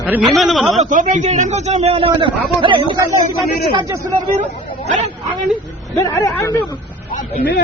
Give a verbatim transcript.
అరే మేమేమన్నా కోఆపరేట్ చేయడానికి వచ్చాం మేమన్నా అరే ఎందుకంటే చేస్తున్నారు మీరు అరే ఆగండి అరే ఆగండి